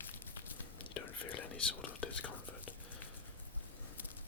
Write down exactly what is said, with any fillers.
You don't feel any sort of discomfort.